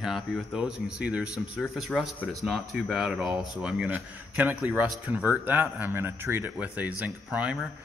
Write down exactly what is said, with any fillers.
happy with those. You can see there's some surface rust, but it's not too bad at all. So I'm going to chemically rust convert that. I'm going to treat it with a zinc primer.